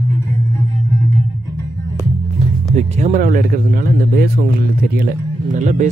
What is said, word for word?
இது கேமராவில் எடுக்கிறதுனால இந்த பேஸ் உங்களுக்கு தெரியலை. நல்லா பேஸ்